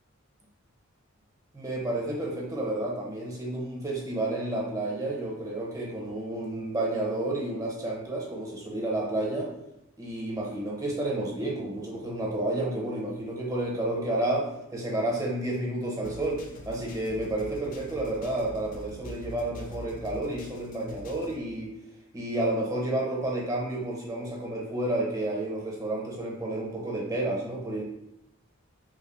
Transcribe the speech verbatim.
Me parece perfecto, la verdad, también siendo un festival en la playa, yo creo que con un bañador y unas chanclas, como se suele ir a la playa, y imagino que estaremos bien, como mucho coger una toalla, aunque bueno, imagino que con el calor que hará te secarás en diez minutos al sol, así que me parece perfecto, la verdad, para poder sobrellevar mejor el calor y sobre el bañador y, y a lo mejor llevar ropa de cambio por si vamos a comer fuera y que ahí en los restaurantes suelen poner un poco de pegas, ¿no? Por ir-